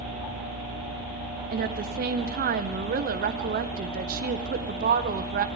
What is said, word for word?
And at the same time, Marilla recollected that she had put the bottle of